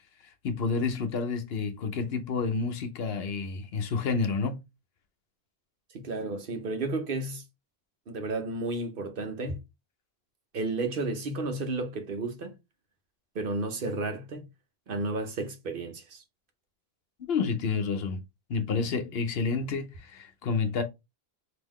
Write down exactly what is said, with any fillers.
y poder disfrutar desde cualquier tipo de música eh, en su género, ¿no? Sí, claro, sí, pero yo creo que es de verdad muy importante el hecho de sí conocer lo que te gusta, pero no cerrarte a nuevas experiencias. Bueno, sí tienes razón. Me parece excelente comentar.